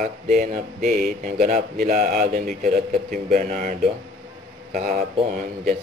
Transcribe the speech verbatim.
At the end of date, yung ganap nila Alden Richard at Catherine Bernardo kahapon, just